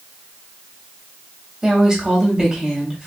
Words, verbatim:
They always called him Big Hand